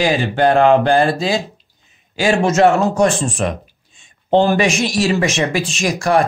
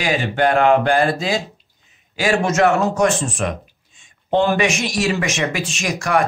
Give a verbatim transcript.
R bərabərdir R bucağının kosinusu. on beşin iyirmi beşə bitişik